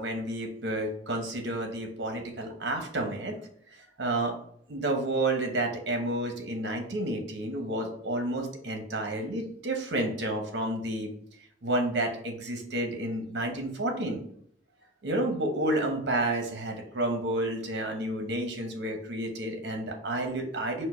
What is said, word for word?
when we uh, consider the political aftermath, uh, the world that emerged in nineteen eighteen was almost entirely different uh, from the one that existed in nineteen fourteen. You know, bo- old empires had crumbled, uh, new nations were created, and the ide- ideology